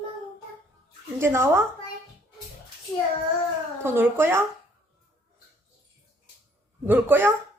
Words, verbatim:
이제 나와? 더 놀 거야? 놀 거야?